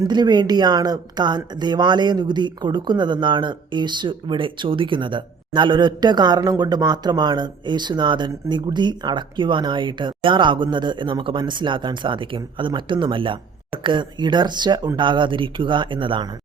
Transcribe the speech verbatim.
എന്തിനു വേണ്ടിയാണ് താൻ ദേവാലയ നികുതി കൊടുക്കുന്നതെന്നാണ് യേശു ഇവിടെ ചോദിക്കുന്നത്. എന്നാൽ ഒരൊറ്റ കാരണം കൊണ്ട് മാത്രമാണ് യേശുനാഥൻ നികുതി അടയ്ക്കുവാനായിട്ട് തയ്യാറാകുന്നത് എന്ന് നമുക്ക് മനസ്സിലാക്കാൻ സാധിക്കും. അത് മറ്റൊന്നുമല്ല, അവർക്ക് ഇടർച്ച ഉണ്ടാകാതിരിക്കുക എന്നതാണ്.